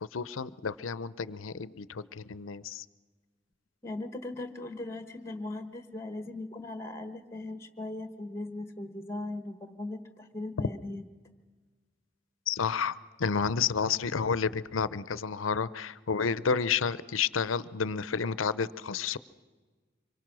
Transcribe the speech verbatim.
خصوصًا لو فيها منتج نهائي بيتوجه للناس. يعني أنت تقدر تقول دلوقتي إن المهندس بقى لازم يكون على الأقل فاهم شوية في الbusiness والdesign وبرمجة وتحليل البيانات. صح، المهندس العصري هو اللي بيجمع بين كذا مهارة وبيقدر يشغ- يشتغل ضمن فريق متعدد التخصصات.